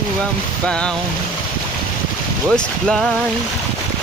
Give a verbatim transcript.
I'm found was blind.